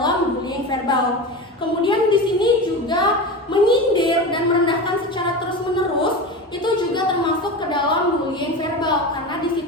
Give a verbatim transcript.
dalam dunia verbal. Kemudian di sini juga menyindir dan merendahkan secara terus-menerus itu juga termasuk ke dalam bullying verbal, karena di situ